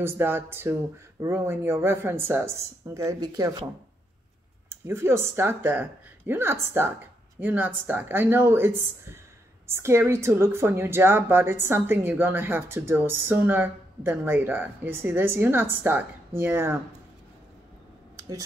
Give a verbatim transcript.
use that to ruin your references. Okay, be careful. You feel stuck there. You're not stuck. You're not stuck. I know it's scary to look for a new job, but it's something you're going to have to do sooner than later. You see this? You're not stuck. Yeah.